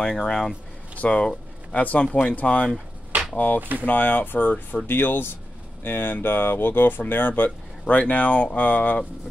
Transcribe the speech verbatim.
laying around. So at some point in time, I'll keep an eye out for, for deals, and uh, we'll go from there. But right now, uh,